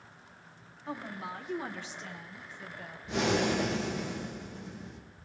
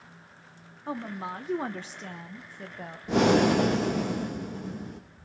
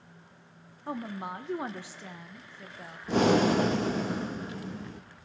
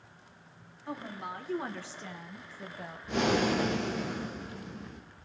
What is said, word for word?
"Oh, mamma, you understand," said Belle.